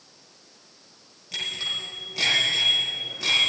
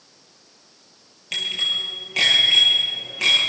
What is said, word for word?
(no speech)